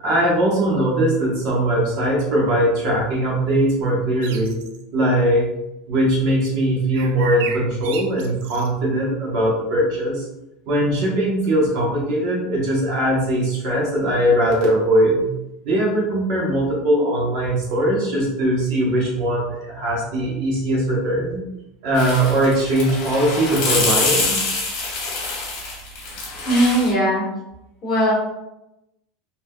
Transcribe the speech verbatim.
I've also noticed that some websites provide tracking updates more clearly, like which makes me feel more in control and confident about the purchase. When shipping feels complicated, it just adds a stress that I'd rather avoid. Do you ever compare multiple online stores just to see which one has the easiest return uh, or exchange policy before buying? Mm, yeah. Well,